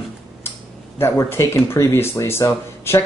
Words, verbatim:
that were taken previously. So check